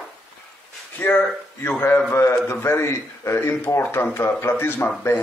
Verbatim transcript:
Here you have uh, the very uh, important uh, platysmal band.